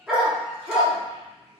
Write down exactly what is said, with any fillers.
(no speech)